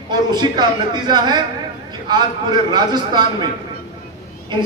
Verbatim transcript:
और उसी का नतीजा है कि आज पूरे राजस्थान में